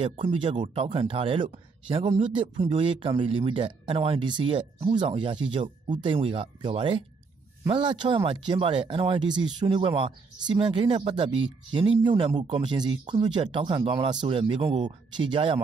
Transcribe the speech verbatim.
ခွင့်ပြုချက်ကိုတောင်းခံထားတယ်လို့ရန်ကုန်မြို့သစ်ဖွံ့ဖြိုးရေးကုမ္ပဏီလီမိတက် N Y D C ရဲ့အမှုဆောင်အရာရှိချုပ်ဦးသိန်းဝေကပြောပါတယ်။မတ်လ၆ရက်မှာကျင်းပတဲ့ N Y D C ဆွေးနွေးပွဲမှာစီမံကိန်းနဲ့ပတ်သက်ပြီးယင်းနှိမ့်မြုပ်နှံမှုကော်မရှင်စီခွင့်ပြုချက်တောင်းခံသွားမလားဆိုတဲ့မေးခွန်းကိုဖြေကြားရ